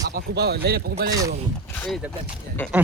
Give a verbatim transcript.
આ પકુ ભાવ લઈ લે પકુ ભાઈ લઈ લે એ જબરદસ્ત